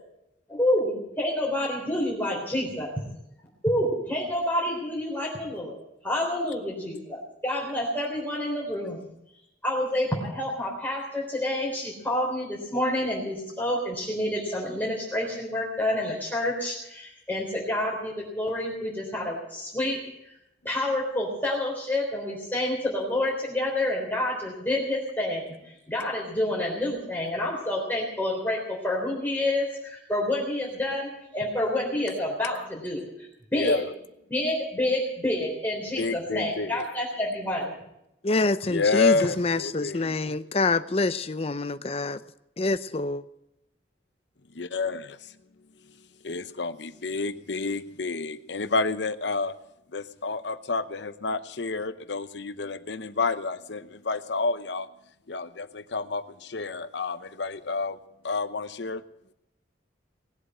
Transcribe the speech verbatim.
Ooh, can't nobody do you like Jesus. Ooh, can't nobody do you like the Lord. Hallelujah, Jesus. God bless everyone in the room. I was able to help my pastor today. She called me this morning and we spoke, and she needed some administration work done in the church. And to God be the glory. We just had a sweet, powerful fellowship, and we sang to the Lord together, and God just did his thing. God is doing a new thing, and I'm so thankful and grateful for who he is, for what he has done, and for what he is about to do. Big, yeah. big, big, big, in Jesus' big, name. Big, God bless everyone. Yes, in yeah. Jesus' matchless name. God bless you, woman of God. Yes, Lord. Yes. It's going to be big, big, big. Anybody that uh, that's up top that has not shared, those of you that have been invited, I sent invites to all of y'all. Y'all definitely come up and share. Um, anybody uh, uh, want to share?